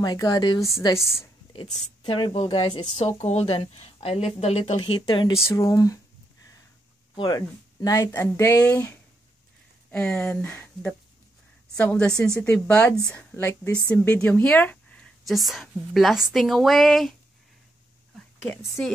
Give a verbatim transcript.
Oh my god, it was this. It's terrible, guys. It's so cold, and I left the little heater in this room for night and day, and the some of the sensitive buds like this cymbidium here just blasting away. I can't see